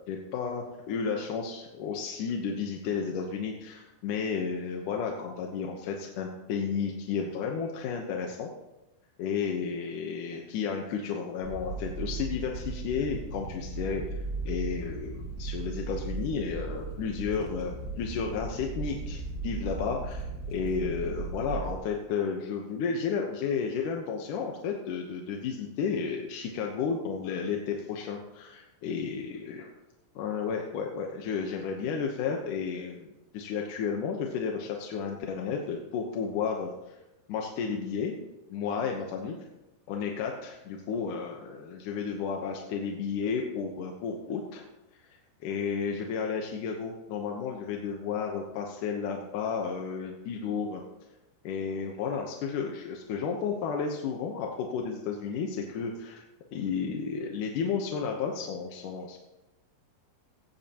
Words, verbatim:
J'ai pas eu la chance aussi de visiter les États-Unis, mais euh, voilà, comme tu as dit, en fait, c'est un pays qui est vraiment très intéressant et qui a une culture vraiment en fait aussi diversifiée, comme tu sais, et euh, sur les États-Unis, et, euh, plusieurs euh, plusieurs races ethniques vivent là-bas. Et euh, voilà, en fait, euh, je voulais, j'ai j'ai- j'ai l'intention en fait de, de- de visiter Chicago dans l'été prochain. Et euh, ouais, ouais, ouais, je- j'aimerais bien le faire et je suis actuellement, je fais des recherches sur Internet pour pouvoir m'acheter des billets, moi et ma famille. On est quatre, du coup, euh, je vais devoir acheter des billets pour, euh, pour août et je vais aller à Chicago. Normalement, je vais devoir passer là-bas euh, dix jours. Et voilà, ce que je, je- ce que j'entends parler souvent à propos des États-Unis, c'est que il- les dimensions là-bas sont, sont